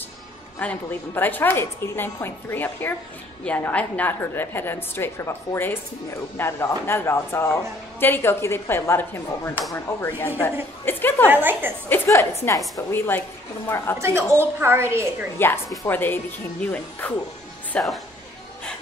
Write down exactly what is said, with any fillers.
I didn't believe them, but I tried it. It's eighty-nine point three up here. Yeah, no, I have not heard it. I've had it on straight for about four days. No, not at all. Not at all. It's all Daddy Goki. They play a lot of him over and over and over again, but it's good though. I like this song. It's good. It's nice, but we like a little more upbeat. It's like the old Power eighty-eight three. Yes, before they became new and cool. So.